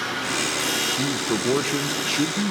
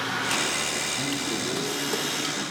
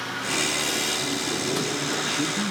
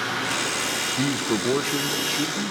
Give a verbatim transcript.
These proportions should be